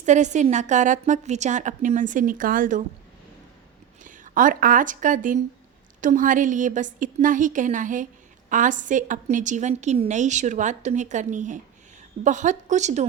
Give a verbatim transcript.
इस तरह से नकारात्मक विचार अपने मन से निकाल दो। और आज का दिन तुम्हारे लिए बस इतना ही कहना है, आज से अपने जीवन की नई शुरुआत तुम्हें करनी है। बहुत कुछ दूँ